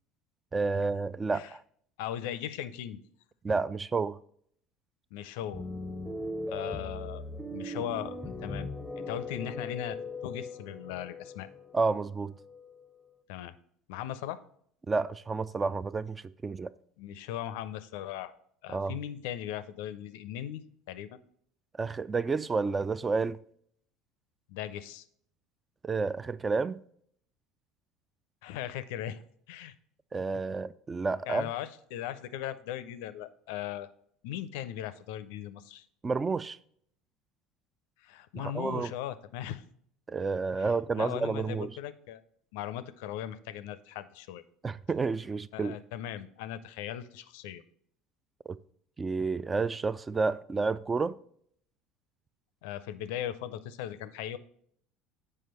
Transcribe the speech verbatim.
آه لا. او ذا ايجيبشن كينج؟ لا مش هو. مش هو. آه مش هو. تمام، انت قلت ان احنا لينا تو جيس للاسماء. اه مظبوط. تمام. محمد صلاح؟ لا مش محمد صلاح، ما بتاعك مش الكينج لا. مش هو محمد صلاح. آه في اه مين تاني بيلعب في الدوري الانجليزي؟ النني تقريبا. اخر ده جس ولا ده سؤال؟ ده جس. آه اخر كلام. اخر كلام. آه يعني ما لا. اعرفش ما اعرفش ده كان بيلعب في الدوري الانجليزي ولا لا. آه مين تاني بيلعب في الدوري الانجليزي المصري؟ مرموش. محمد مرموش، مرموش. اه تمام. آه هو كان لا قصدي على وانا زي ما قلت مرموش. لك، معلومات الكرويه محتاجه انها تتحدد شويه. مش مشكلة. آه تمام، انا تخيلت شخصيه. اوكي، هل الشخص ده لاعب كورة؟ آه في البدايه يفضل تسال اذا كان حقيقي.